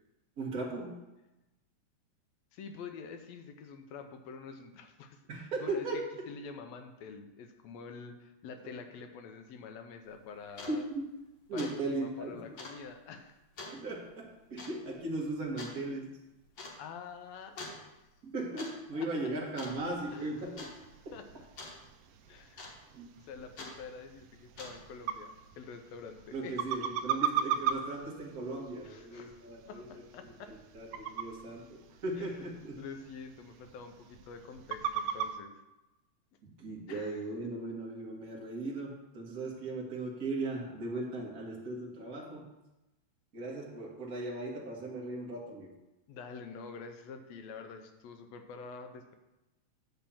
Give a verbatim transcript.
¿Un trapo? Sí, podría decirse que es un trapo, pero no es un trapo. Bueno, es que aquí se le llama mantel. Es como el, la tela que le pones encima de la mesa para, para el clima, para la comida. Aquí nos usan manteles. Ah. No iba a llegar jamás. O sea, la puta era decirte que estaba en Colombia, el restaurante. Creo que sí, pero el restaurante está en Colombia. Dios santo. Lo siento, me faltaba un poquito de contexto entonces. Ya, bueno, bueno, amigo, me he reído. Entonces, sabes que ya me tengo que ir ya de vuelta al estrés del trabajo. Gracias por, por la llamadita para hacerme reír un rato, amigo. Dale, no, gracias a ti, la verdad estuvo súper para despejar.